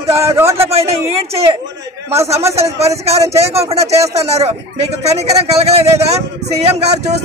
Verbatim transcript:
రోడ్ల పైన ఈడ్చి మా సమస్యలు పరిష్కారం చేయకుండా చేస్తున్నారు. మీకు కనికరం కలగలేదా? సీఎం గారు చూసి